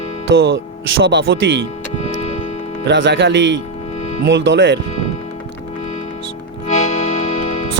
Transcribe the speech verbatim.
তো সভাপতি রাজাখালী মূল দলের